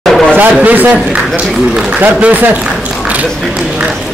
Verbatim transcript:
Sir, please, sir. Sir, please, sir.